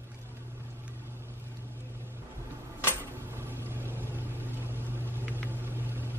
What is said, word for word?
(no speech)